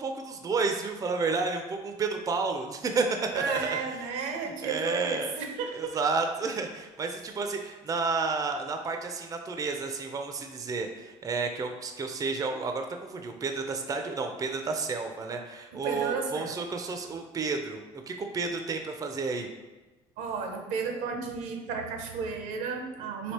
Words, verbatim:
pouco dos dois, viu? Falar a verdade, um pouco com Pedro Paulo. É, né? Tipo é, isso. Exato. Mas, tipo assim, na, na parte, assim, natureza, assim, vamos se dizer, é, que, eu, que eu seja, agora eu tô confundindo, o Pedro da cidade, não, o Pedro da selva, né? O, vamos supor que eu sou o Pedro. O que, que o Pedro tem para fazer aí? Olha, o Pedro pode ir para a cachoeira, ah, uma